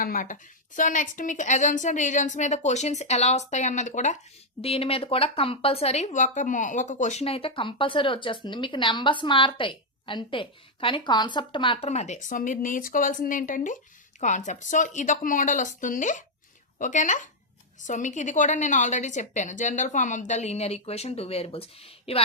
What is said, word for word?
అన్నమాట. So next మీకు assumption reasons మీద క్వశ్చన్స్ ఎలా వస్తాయి అన్నది కూడా దీని మీద కూడా కంపల్సరీ ఒక ఒక క్వశ్చన్ అయితే కంపల్సరీ వచ్చేస్తుంది. మీకు నెంబర్స్ మారుతాయి అంతే, కానీ కాన్సెప్ట్ మాత్రం అదే. సో మీరు నేర్చుకోవాల్సింది ఏంటండి కాన్సెప్ట్. సో ఇదొక మోడల్ వస్తుంది, ఓకేనా. సో మీకు ఇది కూడా నేను ఆల్రెడీ చెప్పాను, general form of the linear equation two variables. ఇవి